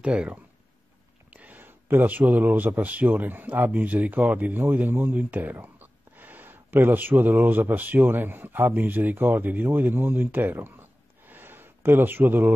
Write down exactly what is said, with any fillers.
intero. Per la sua dolorosa passione, abbi misericordia di noi e del mondo intero. Per la sua dolorosa passione, abbi misericordia di noi e del mondo intero. Per la sua dolorosa